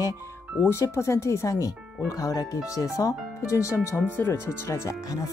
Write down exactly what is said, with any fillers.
오십 퍼센트 이상이 올 가을 학기 입시에서 표준시험 점수를 제출하지 않았습니다.